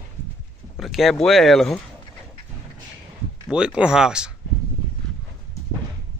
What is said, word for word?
Pra quem é boa é ela, viu? Boi com raça.